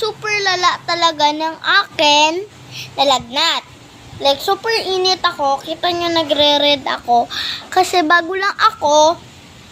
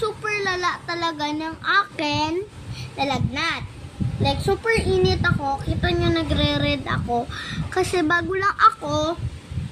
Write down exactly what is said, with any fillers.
super lala talaga ng akin lalagnat. Like, super init ako. Kita nyo nagre-red ako. Kasi bago lang ako